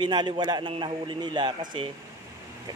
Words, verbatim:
Pinaliwala ng nahuli nila kasi